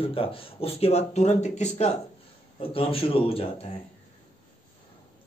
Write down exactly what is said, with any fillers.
का, उसके बाद तुरंत किसका काम शुरू हो जाता है,